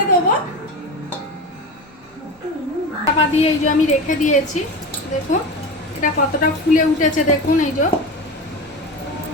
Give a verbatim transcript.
দেবো চাপা দিয়ে এই যে আমি রেখে দিয়েছি। দেখুন এটা কতটা ফুলে উঠেছে, দেখুন এই যে